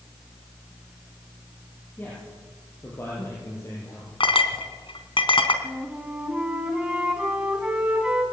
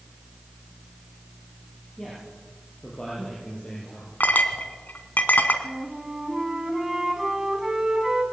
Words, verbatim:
Yeah. For glad making things.